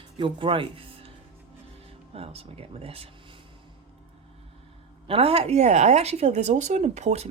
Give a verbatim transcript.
your growth. What else am I getting with this? And I, yeah, I actually feel there's also an important